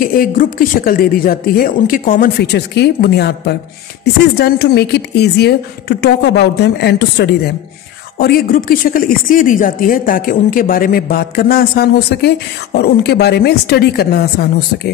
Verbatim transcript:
कि एक ग्रुप की शक्ल दे दी जाती है उनके कॉमन फीचर्स की बुनियाद पर। This is done to make it easier to talk about them and to study them. और ये ग्रुप की शक्ल इसलिए दी जाती है ताकि उनके बारे में बात करना आसान हो सके और उनके बारे में स्टडी करना आसान हो सके।